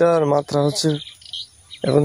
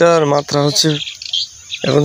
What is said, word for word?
মাত্রা হচ্ছে এখন